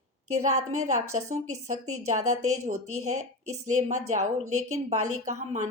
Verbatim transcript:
कि रात में राक्षसों की शक्ति ज्यादा तेज होती है, इसलिए मत जाओ। लेकिन बाली कहाँ मान